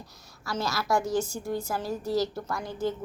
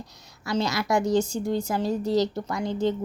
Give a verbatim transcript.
আমি আটা দিয়েছি দুই চামচ দিয়ে একটু পানি দিয়ে